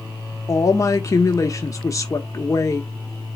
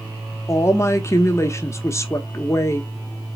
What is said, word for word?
All my accumulations were swept away.